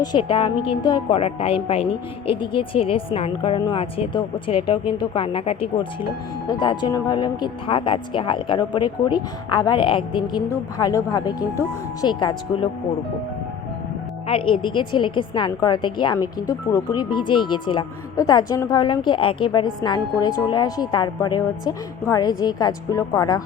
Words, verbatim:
সেটা আমি কিন্তু আর করার টাইম পাইনি। এদিকে ছেলে স্নান করানো আছে, তো ছেলেটাও কিন্তু কান্নাকাটি করছিল, তো তার জন্য ভাবলাম কি থাক আজকে হালকার ওপরে করি, আবার একদিন কিন্তু ভালোভাবে কিন্তু সেই কাজগুলো করব। আর এদিকে ছেলেকে স্নান করাতে গিয়ে আমি কিন্তু পুরোপুরি ভিজেই গেছিলাম, তো তার জন্য ভাবলাম কি একেবারে স্নান করে চলে আসি, তারপরে হচ্ছে ঘরে যেই কাজগুলো করা